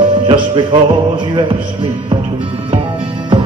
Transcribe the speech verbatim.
just because you asked me to.